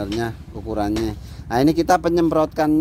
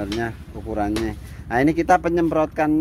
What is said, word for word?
sebenarnya ukurannya. Nah ini kita penyemprotkan